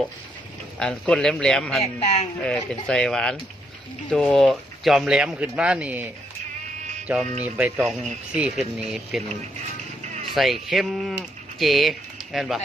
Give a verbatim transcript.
อันก้นแหลมๆหันเออเป็นไส้หวานตัวจอมแหลมขึ้นมานี่จอมนี่ใบตองซี่ขึ้นนี่เป็นใส่เข้มเจแม่นบ่